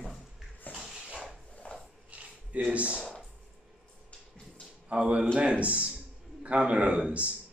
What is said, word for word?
is our lens, camera lens.